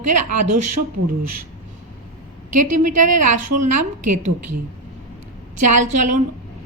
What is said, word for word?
এর আদর্শ পুরুষ। কেটিমিটারের আসল নাম কেতকী। চালচলন